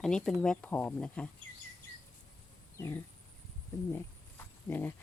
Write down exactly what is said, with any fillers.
อันนี้เป็นแว็กผอมนะคะอ่าเป็นแว็กเนี่ยนะ